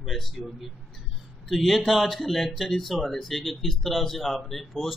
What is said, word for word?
वैसी होगी। तो ये था आज का लेक्चर इस हवाले से कि किस तरह से आपने पोस्ट